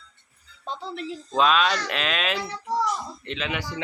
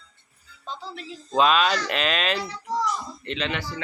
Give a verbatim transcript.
One and ilan na sina?